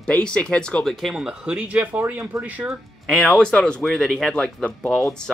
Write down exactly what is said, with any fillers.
basic head sculpt that came on the hoodie Jeff Hardy, I'm pretty sure. And I always thought it was weird that he had like the bald side.